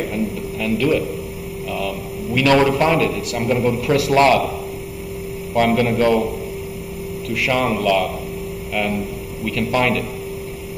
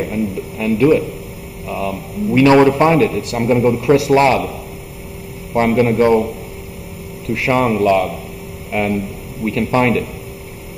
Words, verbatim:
and and do it. Um, we know where to find it. It's I'm going to go to Chris Log, or I'm going to go to Shang Log, and we can find it.